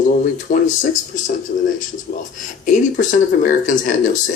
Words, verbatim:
only twenty-six percent of the nation's wealth. eighty percent of Americans had no savings.